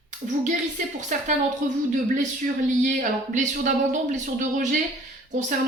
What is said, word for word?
Vous guérissez pour certains d'entre vous de blessures liées, alors blessures d'abandon, blessures de rejet, concernant